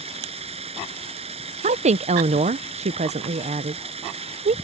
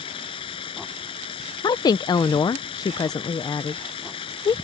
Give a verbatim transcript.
I think, Eleanor," she presently added, "we